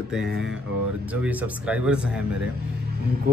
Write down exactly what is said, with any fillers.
हैं और जो भी सब्सक्राइबर्स हैं मेरे उनको